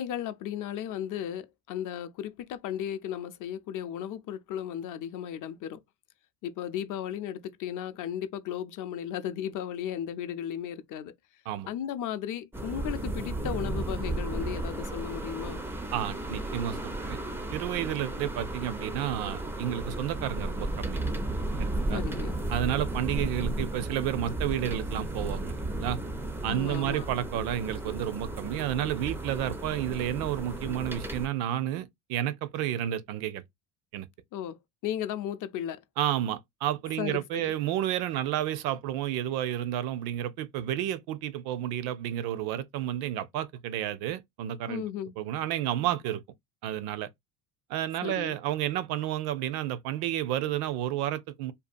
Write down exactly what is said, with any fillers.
பண்டிகைகள் அப்படின்னாலே வந்து, அந்த குறிப்பிட்ட பண்டிகைக்கு நம்ம செய்யக்கூடிய உணவுப் பொருட்களும் வந்து அதிகமா இடம்பெறும். இப்போ தீபாவளின்னு எடுத்துக்கிட்டீங்கன்னா, கண்டிப்பா குலோப் ஜாமுன் இல்லாத தீபாவளியே எந்த வீடுகள்லயுமே இருக்காது. ஆமா. அந்த மாதிரி உங்களுக்கு பிடித்த உணவு வகைகள் வந்து ஏதாவது சொல்ல முடியுமா? ஆ நிச்சயமா சொல்றேன். சிறு வயதிலிருந்தே பார்த்தீங்க அப்படின்னா, எங்களுக்கு சொந்தக்காரங்க ரொம்ப கம்மி. சரிங்களா? சரிங்க. அதனால பண்டிகைகளுக்கு இப்ப சில பேர் மத்த வீடுகளுக்கெல்லாம் போவாங்க இல்லைங்களா? அந்த மாரி ஆமாமா. பழக்கம்லாம் எங்களுக்கு வந்து ரொம்ப கம்மி. அதனால வீட்ல தான் இருப்போம். இதுல என்ன ஒரு முக்கியமான விஷயம்னா, நானு, எனக்கு அப்புறம் இரண்டு தங்கைகள் எனக்கு. ஓ! நீங்க தான் மூத்த பிள்ளை. ஆமா. சரி, அப்படிங்கிறப்ப சரி. மூணு பேரும் நல்லாவே சாப்பிடுவோம். எதுவா இருந்தாலும் அப்படிங்கிறப்ப, இப்ப வெளிய கூட்டிட்டு போ முடியல அப்படிங்கிற ஒரு வருத்தம் வந்து எங்க அப்பாவுக்கு கிடையாது. சொந்தக்காரங்கட்ட ம்ஹ்ம். கூட்டிட்டு போகணும்னு. ஆனா எங்க அம்மாவுக்கு இருக்கும். அதனால. அதனால சரி. அவங்க என்ன பண்ணுவாங்க அப்படின்னா, அந்த பண்டிகை வருதுன்னா ஒரு வாரத்துக்கு முன்